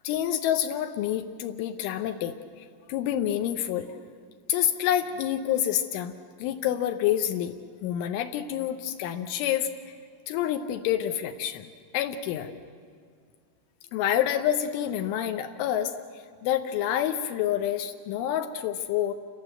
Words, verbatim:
Change does not need to be dramatic to be meaningful. Just like ecosystem recover gracefully, human attitudes can shift through repeated reflection and care. Biodiversity reminds us that life flourishes not through force